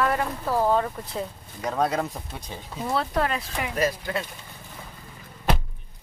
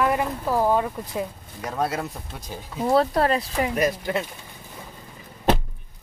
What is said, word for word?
गरम तो और कुछ है, गर्मा गर्म सब कुछ है। वो तो रेस्टोरेंट रेस्टोरेंट